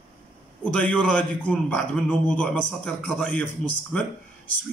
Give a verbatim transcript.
ودايور غادي يكون بعد منه موضوع مساطر قضائيه في المستقبل.